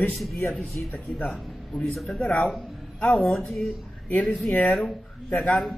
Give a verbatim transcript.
Recebi a visita aqui da Polícia Federal, aonde eles vieram, pegaram